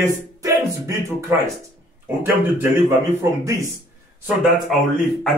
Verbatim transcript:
Yes, thanks be to Christ who came to deliver me from this so that I'll live.